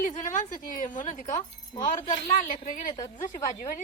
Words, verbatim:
जुन्या माणसाची म्हणत होती का, और जर लहान लेकरं गेले तर जशी भाजी